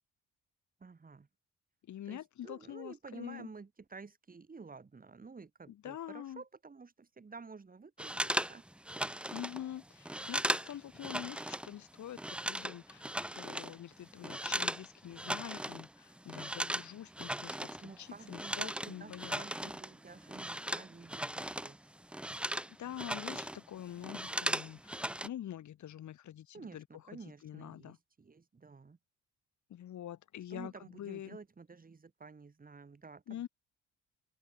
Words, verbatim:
Ага. И То меня есть, это ну ну натолкнуло и понимаем скорее мы китайский, и ладно. Ну и как бы Да. хорошо, потому что всегда можно выкрутиться. Мгм. Меня просто натолкнуло на мысль, что не стоит, допустим, что некоторые там вообще английский не знают, там, не загружусь, там, пытаются Ну, учиться, не хотят, там, не когда боятся. люди особенно родители. Да, есть такое у многих, ну, у многих, даже у моих родителей Конечно, далеко ходить не конечно, надо. есть есть, да. Вот, и Что мы я как там будем бы делать, мы даже языка не знаем. Да, там М.